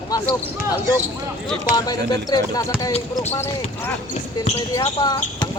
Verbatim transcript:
Pumasok, Aldo. Si Pan by number three, pinasa kay Buruk Mani. Still by di hapa.